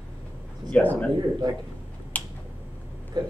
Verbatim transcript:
Yes, ma'am. Weird, like,